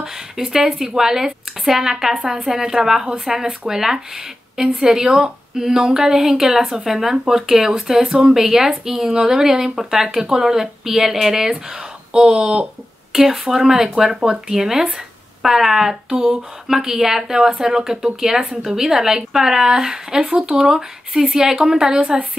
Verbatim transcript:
ustedes iguales, sea en la casa, sea en el trabajo, sea en la escuela, en serio, nunca dejen que las ofendan porque ustedes son bellas y no debería de importar qué color de piel eres o qué forma de cuerpo tienes para tú maquillarte o hacer lo que tú quieras en tu vida. Like, para el futuro, si, si hay comentarios así